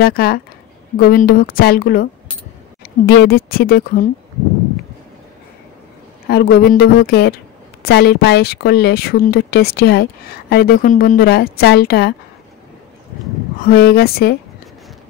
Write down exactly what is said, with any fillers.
রাখা গোবিন্দভোগ চালগুলো দিয়ে দিচ্ছি দেখুন। আর গোবিন্দভোগের চালের পায়েস করলে সুন্দর টেস্টি হয়। আর দেখুন বন্ধুরা চালটা হয়ে গেছে।